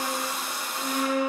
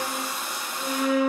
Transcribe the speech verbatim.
(no speech)